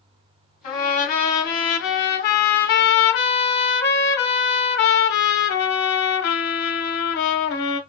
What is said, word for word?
(no speech)